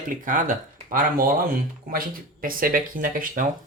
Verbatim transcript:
aplicada para a mola um, como a gente percebe aqui na questão